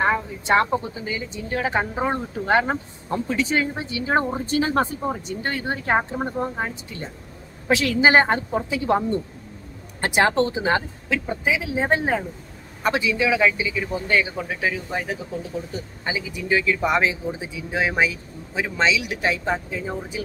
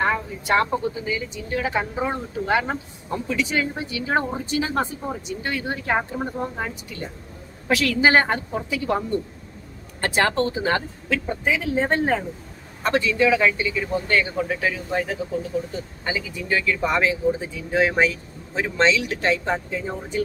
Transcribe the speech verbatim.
ആ ചാപ്പ കുത്തുന്നതിൽ ജിൻഡോയുടെ കൺട്രോൾ വിട്ടു. കാരണം അവൻ പിടിച്ചു കഴിഞ്ഞപ്പോൾ ജിൻഡോയുടെ ഒറിജിനൽ മസിൽ പവർ, ജിൻഡോ ഇതുവരെയ്ക്ക് ആക്രമണ സ്വഭാവം കാണിച്ചിട്ടില്ല. പക്ഷെ ഇന്നലെ അത് പുറത്തേക്ക് വന്നു. ആ ചാപ്പ കുത്തുന്ന അത് ഒരു പ്രത്യേക ലെവലിലാണ്. അപ്പൊ ജിൻഡോയുടെ കഴുത്തിലേക്ക് ഒരു പൊന്തയൊക്കെ കൊണ്ടിട്ട് ഒരു ഇതൊക്കെ കൊണ്ട് കൊടുത്ത്, അല്ലെങ്കിൽ ജിൻഡോയ്ക്ക് ഒരു പാവയൊക്കെ കൊടുത്ത് ജിൻഡോയെ മൈ ഒരു മൈൽഡ് ടൈപ്പ് ആക്കി കഴിഞ്ഞാൽ ഒറിജിനൽ